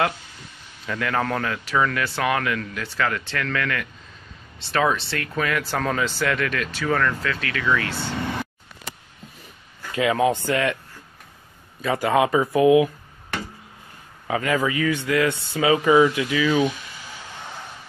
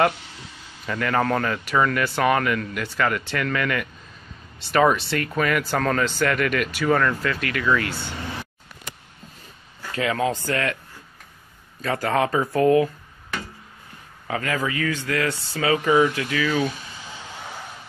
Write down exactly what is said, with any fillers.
up, and then I'm going to turn this on, and it's got a ten minute start sequence. I'm going to set it at two hundred fifty degrees. Okay, I'm all set. Got the hopper full. I've never used this smoker to do